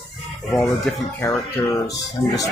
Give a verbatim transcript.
of all the different characters and just